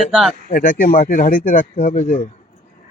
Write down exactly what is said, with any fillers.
এটাকে মাটির হাঁড়িতে রাখতে হবে যে